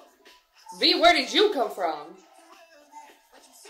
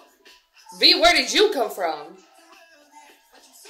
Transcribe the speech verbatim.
V, where did you come from?